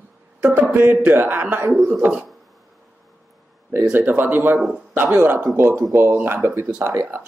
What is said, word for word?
Tetap beda, anak itu tetap. Dari Sayyidah Fatimah itu, tapi orang duka-duka nganggap itu syariat.